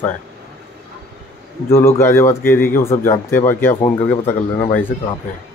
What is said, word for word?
जो लोग गाजियाबाद के एरिया के वो सब जानते हैं, बाकी आप फ़ोन करके पता कर लेना भाई से कहाँ पे है।